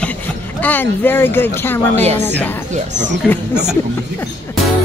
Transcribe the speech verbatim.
And very good cameraman yes. at that. Yes.